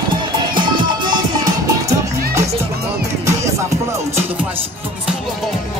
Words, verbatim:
As I flow to the flash from the school of